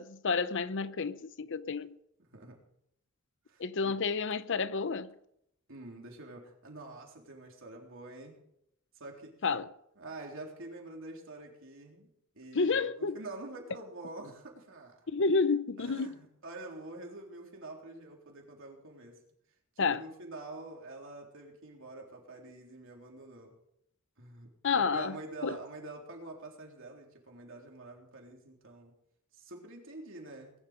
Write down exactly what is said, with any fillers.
histórias mais marcantes, assim, que eu tenho. E tu não teve uma história boa? Hum, deixa eu ver. Ah, nossa, tem uma história boa, hein? Só que. Fala. Ai, já fiquei lembrando da história aqui. E o final não foi tão bom. Olha, eu vou resumir o final pra eu poder contar o começo. Tipo, no Tá. final, ela teve que ir embora pra Paris e me abandonou. Porque a mãe Ah, dela, a putz. mãe dela pagou a passagem dela e, tipo, a mãe dela já morava em Paris, então super entendi, né?